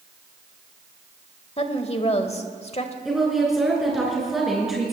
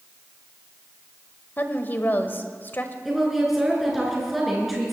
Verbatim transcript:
Sudden he rose, stretched. It will be observed that Doctor Fleming treats